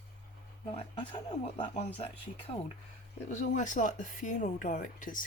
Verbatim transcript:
Right, I don't know what that one's actually called. It was almost like the funeral director's